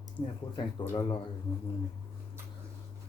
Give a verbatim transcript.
เนี่ยพูดแต่งตัวลอยๆอย่างนี้